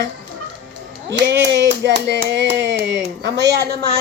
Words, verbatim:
Yay! Galing! Mamaya naman.